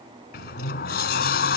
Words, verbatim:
(no speech)